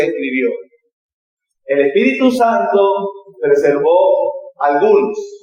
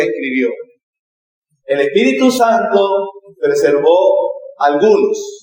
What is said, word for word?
escribió. El Espíritu Santo preservó algunos.